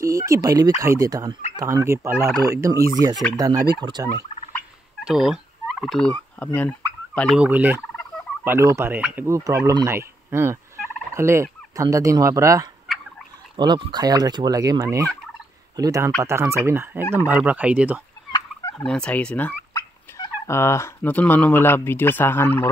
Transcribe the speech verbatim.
कि पहले भी खाई दे तान तान के पाला तो एकदम इजी आसे दाना भी खर्चा नहीं तो इतु अपने पालिब गले पालिब पारे एकु प्रॉब्लम नाई हाँ खाली ठंडा दिन हुआ परा अलग ख्याल रखिब लागे माने हलि तान पाता खान चाबी ना एकदम भाल परा खाई दे तो अपने चाहि आसे ना नतुन मानु मोला भिडिओ चाहान